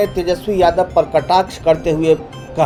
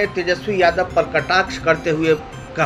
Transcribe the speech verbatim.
तेजस्वी यादव पर कटाक्ष करते हुए